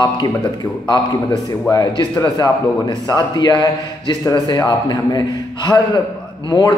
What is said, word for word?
आपकी मदद के आपकी मदद से हुआ है। जिस तरह से आप लोगों ने साथ दिया है, जिस तरह से आपने हमें हर मोड़